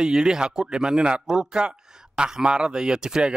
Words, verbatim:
yiri ha ku dhimanina dhulka axmaarada iyo Tigreega